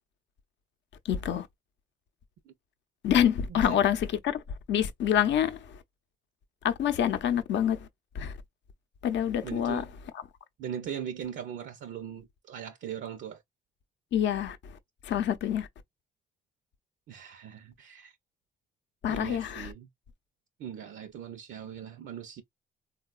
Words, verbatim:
gitu. Dan orang-orang sekitar bis bilangnya aku masih anak-anak banget padahal udah Dan itu tua. dan itu yang bikin kamu ngerasa belum layak jadi orang tua. Iya, salah satunya. Parah Iya ya. sih. Enggak lah, itu manusiawi lah. Manusia